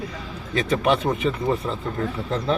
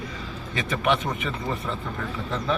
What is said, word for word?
येत्या पाच वर्षात दिवस रात्र प्रयत्न करणार.